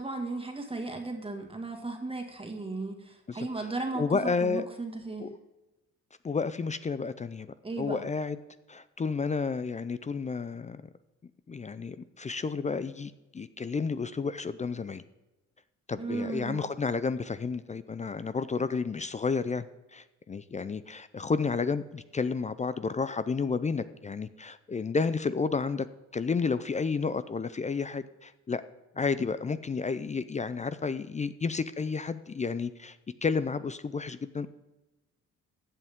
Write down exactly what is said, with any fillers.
طبعًا يعني حاجة سيئة جدًا، أنا فاهماك حقيقي يعني، حقيقي بالضبط. مقدّرة موقفك وبقى والموقف اللي أنت فيه. و وبقى في مشكلة بقى تانية بقى، إيه هو بقى؟ قاعد طول ما أنا يعني طول ما يعني في الشغل بقى ييجي يكلمني بأسلوب وِحِش قدّام زمايلي. طب يا يا عم إمم، خُدني على جنب فهّمني طيب، أنا أنا برضه راجل مش صغير يعني. يعني يعني خُدني على جنب نتكلّم مع بعض بالراحة بيني وما بينك، يعني اندهني في الأوضة عندك، كلّمني لو في أي نُقَط والّا في أي حاجة. لأ، عادي بقى ممكن ي ي يعني عارفة ي يمسك أي حد يعني يتكلّم معاه بأسلوب وِحِش جدًا.